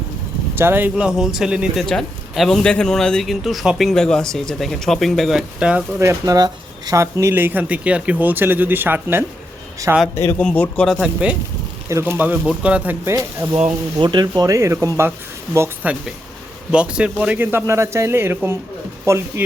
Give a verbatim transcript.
যারা এগুলো হোলসেলে নিতে চান। এবং দেখেন ওনাদের কিন্তু শপিং ব্যাগও আছে, এই যে দেখেন শপিং ব্যাগও একটা করে আপনারা শার্ট নিলে এইখান থেকে আর কি হোলসেলে যদি শার্ট নেন, শার্ট এরকম বোর্ড করা থাকবে, এরকমভাবে বোর্ড করা থাকবে এবং বোর্ডের পরে এরকম বক্স বক্স থাকবে। বক্সের পরে কিন্তু আপনারা চাইলে এরকম পলি